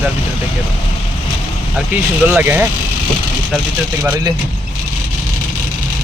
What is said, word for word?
তার ভিতরে থেকে আর কি সুন্দর লাগে। হ্যাঁ তার ভিতরে থেকে বাড়াইলে